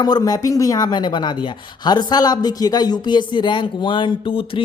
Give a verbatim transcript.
और मैपिंग भी यहाँ मैंने बना दिया। हर साल आप देखिएगा UPSC rank one two three